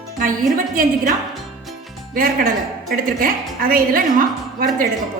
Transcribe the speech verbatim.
நான் இருபத்தி அஞ்சு கிராம் வேர்க்கடலை எடுத்திருக்கேன். அதை இதில் நம்ம வறுத்து எடுக்க போகிறோம்.